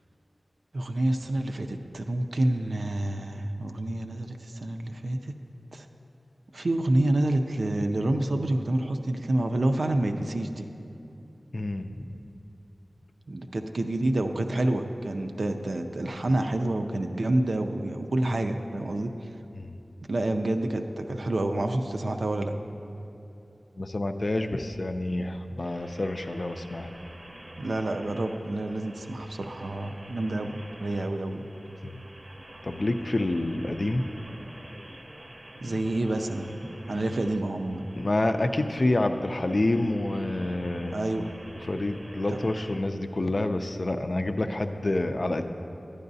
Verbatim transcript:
أغنية السنة اللي فاتت ممكن آه، أغنية نزلت السنة اللي فاتت. في أغنية نزلت ل- لرامي صبري وتامر حسني الاتنين مع بعض اللي هو فعلا ما يتنسيش دي. امم كانت كانت جديدة وكانت حلوة، كانت ت- ت- تلحنها حلوة وكانت جامدة و- وكل حاجة، فاهم قصدي؟ لا يا بجد كانت كانت حلوة أوي، معرفش أنت سمعتها ولا لأ. ما سمعتهاش بس يعني بسرش عليها واسمعها. لا لا جرب، لا لازم تسمعها بصراحة، جامدة أوي، رايقة أوي أوي. طب ليك في القديم؟ زي إيه مثلا؟ أنا ليا في قديم عموما. ما اكيد في عبد الحليم و... أيوه. وفريد طب الأطرش والناس دي كلها، بس لا انا هجيب لك حد على